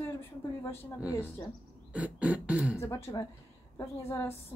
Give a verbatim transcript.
Żebyśmy byli właśnie na wyjeździe. Zobaczymy. Pewnie zaraz